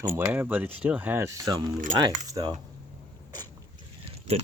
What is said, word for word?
somewhere, but it still has some life though. But